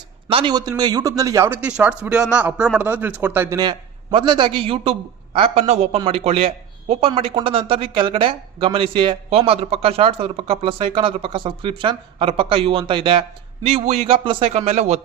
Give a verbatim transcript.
ನಾನು ಇವತ್ತು ನಿಮಗೆ ಯೂಟ್ಯೂಬ್ನಲ್ಲಿ ಯಾವ ರೀತಿ ಶಾರ್ಟ್ಸ್ ವಿಡಿಯೋನ ಅಪ್ಲೋಡ್ ಮಾಡೋದು ಅಂತ ತಿಳಿಸ್ಕೊಡ್ತಾ ಇದ್ದೀನಿ. ಮೊದಲನೇದಾಗಿ ಯೂಟ್ಯೂಬ್ ಆ್ಯಪನ್ನು ಓಪನ್ ಮಾಡಿಕೊಳ್ಳಿ. ಓಪನ್ ಮಾಡಿಕೊಂಡ ನಂತರ ಕೆಳಗಡೆ ಗಮನಿಸಿ, ಹೋಮ್ ಅದ್ರ ಪಕ್ಕ ಶಾರ್ಟ್ಸ್, ಅದ್ರ ಪಕ್ಕ ಪ್ಲಸ್ ಐಕಾನ್, ಅದ್ರ ಪಕ್ಕ ಸಬ್ಸ್ಕ್ರಿಪ್ಷನ್, ಅದ್ರ ಪಕ್ಕ ಯು ಅಂತ ಇದೆ. ನೀವು ಈಗ ಪ್ಲಸ್ ಐಕಾನ್ ಮೇಲೆ